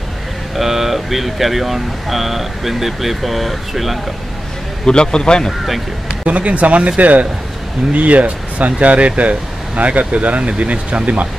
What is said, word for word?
uh, we'll carry on uh, when they play for Sri Lanka. Good luck for the final. Thank you. තුනකින් සමන්විත ඉන්දීය සංචාරයට නායකත්වය දරන්නේ දිනේෂ් චන්දිමාල්.